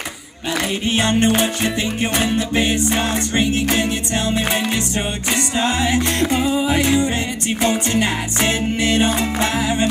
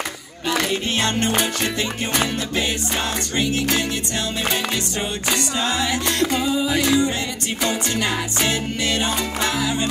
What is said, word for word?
My lady, I know what you're thinking when the bass starts ringing. Can you tell me when you start to start? Oh, are you ready for tonight? Setting it on fire.